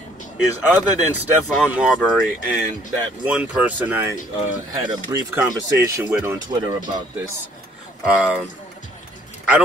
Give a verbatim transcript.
is other than Stephon Marbury and that one person I uh, had a brief conversation with on Twitter about this, um,